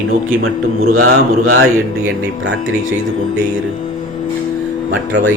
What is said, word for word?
நோக்கி மட்டும் முருகா முருகா என்று என்னை பிரார்த்தனை செய்து கொண்டே இரு. மற்றவை